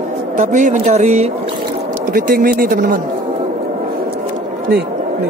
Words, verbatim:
tapi mencari kepiting mini teman-teman. Nih, nih.